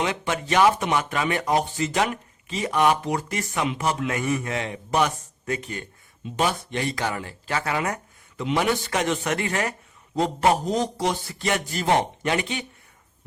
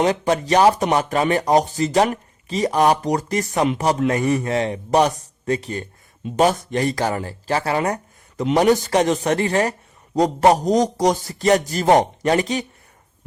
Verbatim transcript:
में पर्याप्त मात्रा में ऑक्सीजन की आपूर्ति संभव नहीं है। बस देखिए, बस यही कारण है। क्या कारण है? तो मनुष्य का जो शरीर है वो बहुकोशिकीय जीवों यानी कि